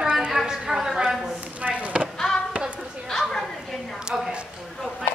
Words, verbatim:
Run after Carla runs Michael. Um, I'll run it again now. Okay.